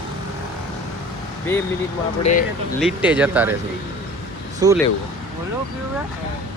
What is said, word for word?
બે મિનિટમાં આપણે લીટે જતા રહેશે. શું લેવું?